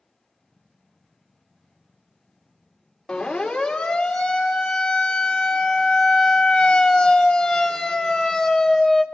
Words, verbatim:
(no speech)